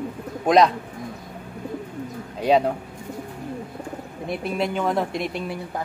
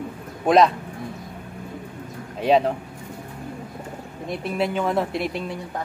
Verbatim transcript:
pula. Ayan, oh. Tinitingnan yung ano, tinitingnan yung taas.